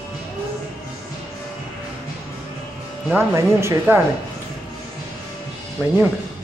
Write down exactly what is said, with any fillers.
نعم، ما ينينك شيطاني، ما ينينك.